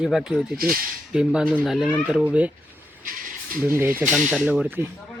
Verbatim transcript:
जी बाकी होती ती भीम बांधून झाल्यानंतर उभे भीम घ्यायचं काम चाललं वरती.